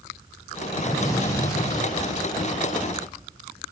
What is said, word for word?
(no speech)